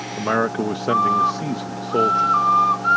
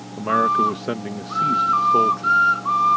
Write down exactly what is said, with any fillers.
America was sending a seasoned soldier.